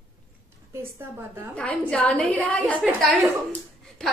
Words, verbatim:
पिस्ता बादाम। टाइम जा नहीं रहा या फिर टाइम